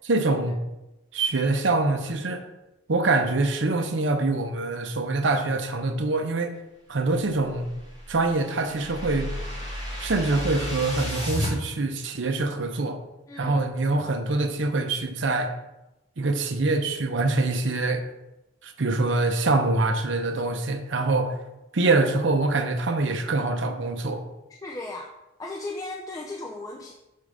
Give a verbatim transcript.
这种学校呢，其实我感觉实用性要比我们所谓的大学要强得多，因为很多这种专业它其实会甚至会和很多公司去企业去合作，然后你有很多的机会去在一个企业去完成一些，比如说项目啊之类的东西，然后毕业了之后，我感觉他们也是更好找工作。是这样，而且这边对这种文凭。